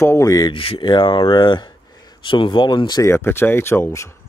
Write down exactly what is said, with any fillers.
foliage are uh, some volunteer potatoes.